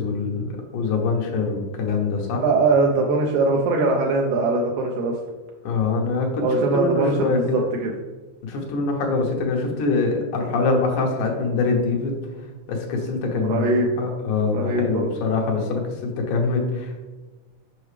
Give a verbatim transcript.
وال- وذا بانشر والكلام ده صح؟ لا ذا بانشر انا بتفرج على حاليا ده على ذا بانشر اصلا. اه انا كنت هو شفت شبه ذا منه بانشر شويه كده. بالظبط كده. شفت منه حاجه بسيطه كده، شفت حوالي اربع خمس حلقات من داري ديفيد، بس كسلت اكمل. رهيب. اه آه، رهيب حلو برضه. بصراحه، بس انا كسلت اكمل.